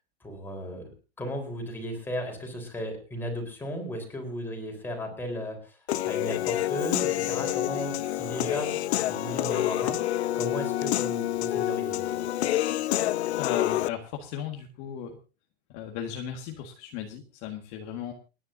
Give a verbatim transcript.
Pour, heu, comment vous voudriez faire? Est-ce que ce serait une adoption ou est-ce que vous voudriez faire appel, heu, à une aide porteuse et cetera? Comment si déjà vous vouliez en avoir un, comment est-ce que vous procéderiez? Heu, alors forcément du coup, heu heu, bah, déjà merci pour ce que tu m'as dit. Ça me fait vraiment